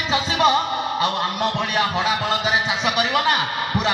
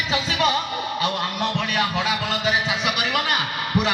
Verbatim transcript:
ଚାଷିବ ଆଉ ଆମ ଭଳିଆ ହଡ଼ା ବଳଦରେ ଚାଷ କରିବ ନା? ପୁରା